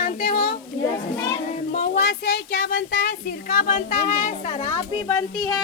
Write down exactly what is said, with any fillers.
जानते हो महुआ से क्या बनता है? सिरका बनता है, शराब भी बनती है।